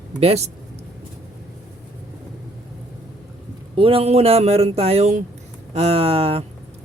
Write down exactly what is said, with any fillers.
Best. Unang-una, meron tayong uh,